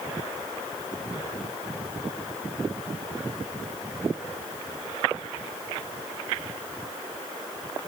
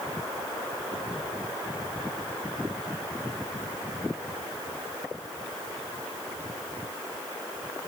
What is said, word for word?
(no speech)